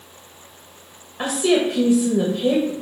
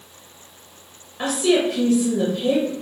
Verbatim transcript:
I see a piece in the paper